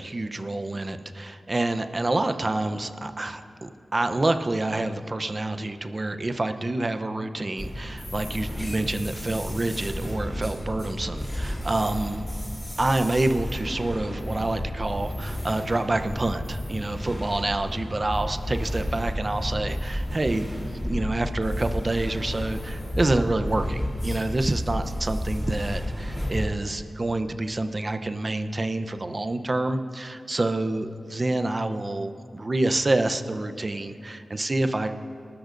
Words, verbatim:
huge role in it. And and a lot of times, I, I luckily I have the personality to where if I do have a routine, like you, you mentioned, that felt rigid or it felt burdensome, um, I am able to sort of what I like to call uh, drop back and punt, you know, football analogy, but I'll take a step back and I'll say, hey, you know, after a couple days or so, this isn't really working. You know, this is not something that is going to be something I can maintain for the long term. So then I will reassess the routine and see if I